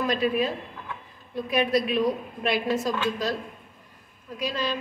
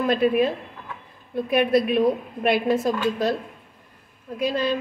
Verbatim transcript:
material. Look at the glow, brightness of the bulb. Again I am